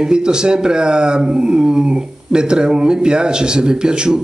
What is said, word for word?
Vi invito sempre a mettere un mi piace se vi è piaciuto.